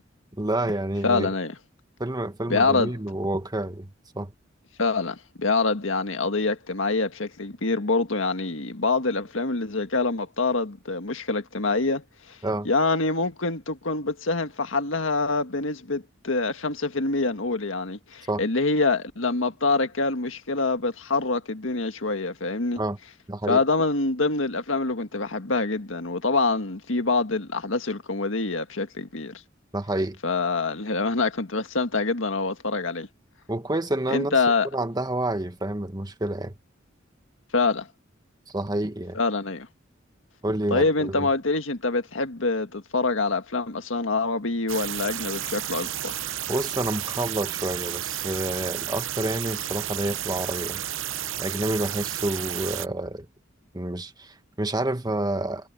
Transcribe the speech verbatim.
لا يعني، فعلا ايه. فيلم فيلم بيعرض جميل وواقعي، صح. فعلا بيعرض يعني قضية اجتماعية بشكل كبير برضه. يعني بعض الأفلام اللي زي كده لما بتعرض مشكلة اجتماعية، اه. يعني ممكن تكون بتساهم في حلها بنسبة خمسة في المية نقول يعني. صح. اللي هي لما بتعرض كده المشكلة بتحرك الدنيا شوية، فاهمني؟ اه، ده حقيقي. فده من ضمن الأفلام اللي كنت بحبها جدا. وطبعا في بعض الأحداث الكوميدية بشكل كبير، ده حقيقي. فأنا كنت بستمتع جدا وأنا بتفرج عليه. وكويس إن الناس انت يكون عندها وعي، فاهم المشكلة يعني. فعلا صح، حقيقي يعني. فعلا ايوه. قول لي طيب انت أكتر ما إيه. قلتليش انت بتحب تتفرج على افلام اصلا عربي ولا اجنبي بشكل اكبر؟ بص، أنا مخلط شوية، بس آه، الأكتر يعني الصراحة ليا في العربي يعني. الأجنبي بحسه آه، مش مش عارف.